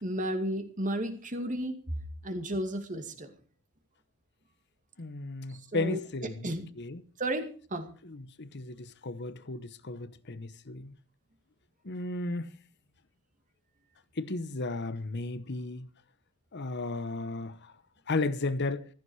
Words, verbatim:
Marie, Marie Curie, and Joseph Lister. Mm, So, penicillin. Okay. sorry? Oh, Um, So it is discovered who discovered penicillin. Mm, it is uh, maybe uh, Alexander